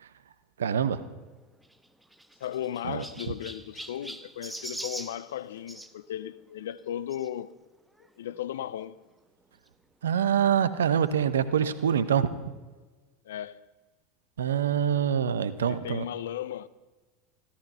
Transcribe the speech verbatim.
Caramba! O Omar do Rio Grande do Sul é conhecido como Omar Todinho, porque ele, ele é todo ele é todo marrom. Ah, caramba, tem, tem a cor escura então. É. Ah, então. Ele tem uma lama